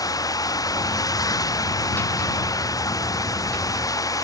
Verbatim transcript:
(no speech)